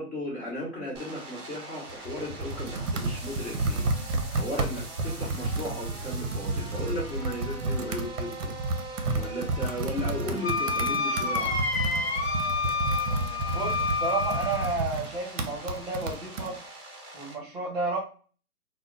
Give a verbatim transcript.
برضه انا ممكن اقدم لك نصيحه في حوار انت ممكن ما تكونش مدرك فيه، حوار انك تفتح مشروع او تكمل في وظيفه. اقول لك مميزات ايه وعيوب ايه وكده، ولا انت ولا اقول لي انت تكلمني شويه عنها. بص، بصراحة أنا شايف الموضوع ده وظيفة والمشروع ده رأي